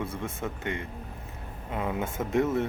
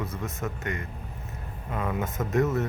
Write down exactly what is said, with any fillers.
з висоти насадили